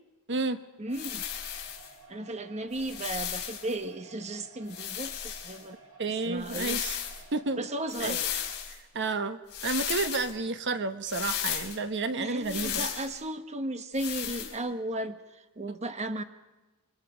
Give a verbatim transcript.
إمم. إمم. أنا في الأجنبي ب باحب جاستن بيبر كنت باحب أوكي، أسمعه أوي، ماشي. بس هو صغير. آه، أمّا كِبِر بقى بيخرّف بصراحة يعني، بقى بيغنّي أغاني يعني غريبة. بقى صوته مش زي الأول، وبقى مع